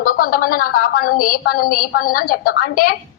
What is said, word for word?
కొంతమంది నాకు ఆ పని ఉంది ఈ పని ఉంది ఈ పని ఉంది అని చెప్తాం. అంటే